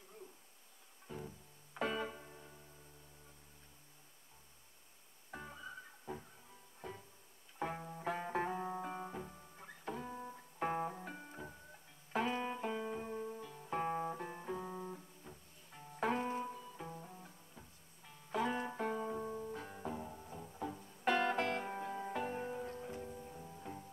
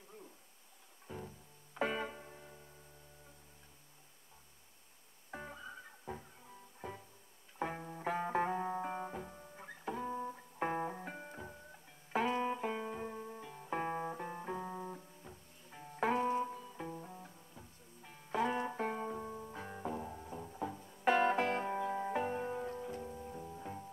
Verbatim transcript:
(no speech)